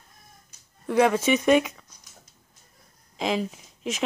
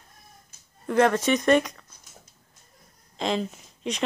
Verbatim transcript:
We grab a toothpick, and you're just